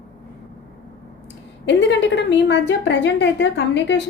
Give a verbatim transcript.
ఎందుకంటే ఇక్కడ మీ మధ్య ప్రజెంట్ అయితే కమ్యూనికేషన్